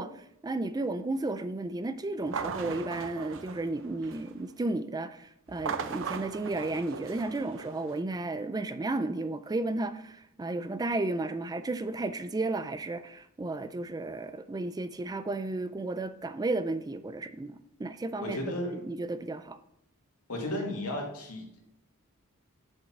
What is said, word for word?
呃，你对我们公司有什么问题？那这种时候我一般就是你你就你的呃以前的经历而言，你觉得像这种时候我应该问什么样的问题？我可以问他呃有什么待遇吗？什么还这是不是太直接了？还是我就是问一些其他关于中国的岗位的问题或者什么的？哪些方面你觉得比较好？我觉得你要提